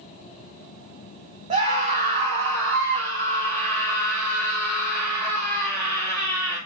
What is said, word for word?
(no speech)